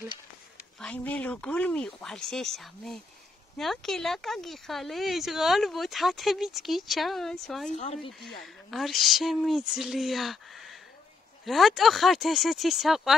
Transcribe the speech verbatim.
ვაიმე როგორ მიყვარს ეს ამე ნაკელა კაგი ხალე ეს ღალბო თათებიც გიჩანს ვაი არ შემიძლია რატო ხართ ესეთი საყვარელი